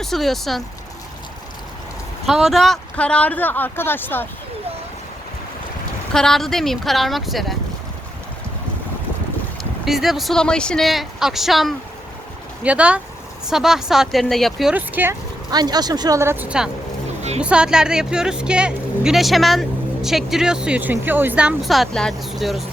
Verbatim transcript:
Suluyorsun. Havada karardı arkadaşlar. Karardı demeyeyim, kararmak üzere. Biz de bu sulama işini akşam ya da sabah saatlerinde yapıyoruz ki aşkım şuralara tutan. Bu saatlerde yapıyoruz ki güneş hemen çektiriyor suyu çünkü. O yüzden bu saatlerde suluyoruz.